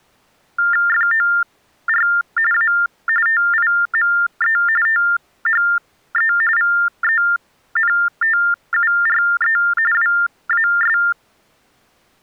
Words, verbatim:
(no speech)